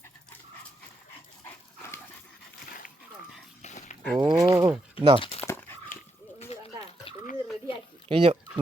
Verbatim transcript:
ഓ എന്നാ കഴിഞ്ഞു.